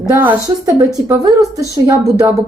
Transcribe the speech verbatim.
Да, що з тебе, типа, виросте, що я буду або